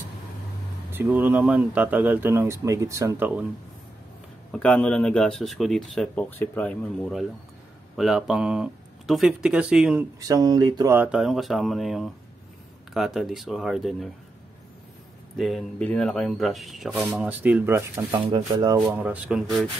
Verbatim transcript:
Siguro naman tatagal to ng mahigit isang taon. Magkano lang nagastos ko dito sa epoxy primer? Mura lang. Wala pang two fifty kasi yung isang litro ata, yung kasama na yung catalyst or hardener. Then bili na lang kayong brush, tsaka mga steel brush, pantanggal kalawang, rust converter.